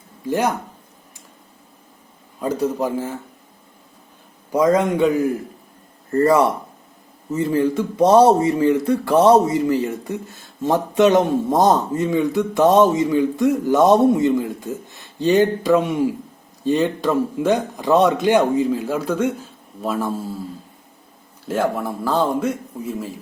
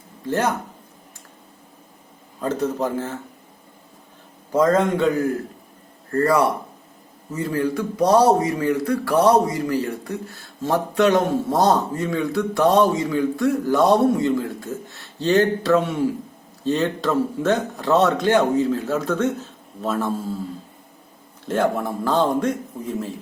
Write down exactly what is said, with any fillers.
இல்லையா? அடுத்தது பாருங்க, பழங்கள். ழா உயிர்மை எழுத்து, பா உயிர்மை எழுத்து, கா உயிர்மை எழுத்து, மத்தளம் மா உயிர்மை எழுத்து, தா உயிர்மை எழுத்து, லாவும் உயிர்மை எழுத்து. ஏற்றம், ஏற்றம் இந்த ரா இருக்கு இல்லையா, உயிர்மை எழுத்து. அடுத்தது வனம் இல்லையா, வனம், நான் வந்து உயிர்மை.